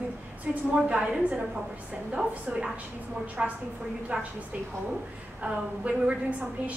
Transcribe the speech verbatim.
So it's more guidance and a proper send-off. So it actually it's more trusting for you to actually stay home. Um, when we were doing some patient